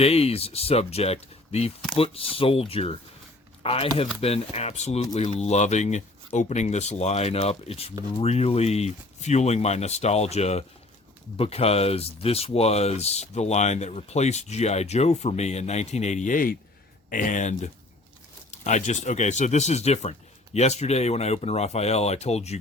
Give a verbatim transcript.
Today's subject, the Foot Soldier. I have been absolutely loving opening this line up. It's really fueling my nostalgia because this was the line that replaced G I Joe for me in nineteen eighty-eight. And I just, okay, so this is different. Yesterday when I opened Raphael, I told you